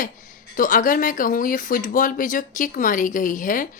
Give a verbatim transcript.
तो अगर मैं कहूँ ये फुटबॉल पे जो किक मारी गई है